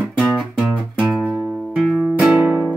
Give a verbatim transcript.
(no speech)